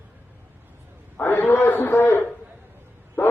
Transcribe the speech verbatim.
आणि डीवायएसपी साहेब